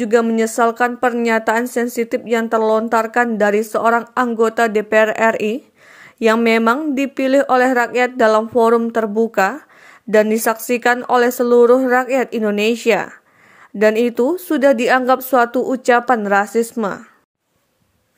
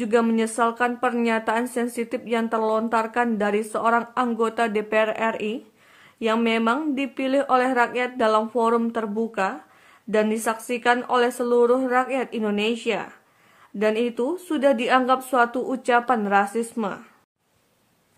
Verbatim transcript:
juga menyesalkan pernyataan sensitif yang terlontarkan dari seorang anggota D P R R I yang memang dipilih oleh rakyat dalam forum terbuka dan disaksikan oleh seluruh rakyat Indonesia. Dan itu sudah dianggap suatu ucapan rasisme.